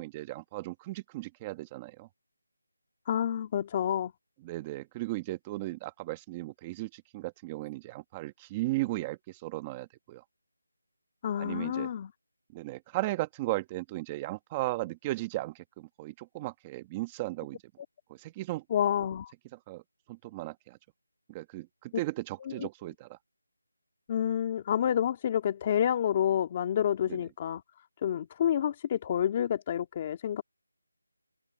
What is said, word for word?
이제 양파가 좀 큼직큼직해야 되잖아요. 아 그렇죠. 네네. 그리고 이제 또는 아까 말씀드린 뭐 베이슬 치킨 같은 경우에는 이제 양파를 길고 얇게 썰어 넣어야 되고요. 아니면 이제 아. 네네 카레 같은 거 할 때는 또 인제 양파가 느껴지지 않게끔 거의 조그맣게 민스한다고 이제 뭐 거의 새끼손 와. 새끼손가 손톱만하게 하죠. 그러니까 그 그때그때 음. 적재적소에 따라. 음 아무래도 확실히 이렇게 대량으로 만들어 네네. 두시니까 좀 '품이 확실히 덜 들겠다.' 이렇게 생각